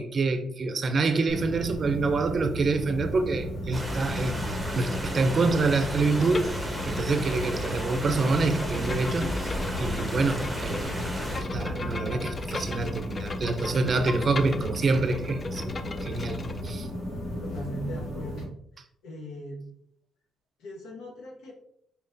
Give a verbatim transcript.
que, que, o sea, nadie quiere defender eso, pero hay un abogado que los quiere defender porque él está, él, está en contra de la esclavitud, entonces quiere que tratemos de personas y que tienen derechos, y bueno, está, la verdad que es fascinante. La exposición de Anthony Hopkins, como siempre, que es genial. Totalmente de acuerdo. Eh, pienso en otra que